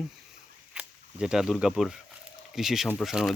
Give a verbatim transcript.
যেটা দুর্গাপুর কৃষি সম্প্রসারণ